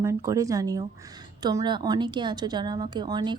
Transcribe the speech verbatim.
Comment করে জানিও। তোমরা অনেকে আছো যারা আমাকে অনেক